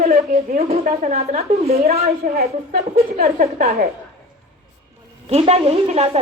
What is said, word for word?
लोके जीवभूता सनातना, तू मेरा अंश है, तू सब कुछ कर सकता है। गीता यही दिलासा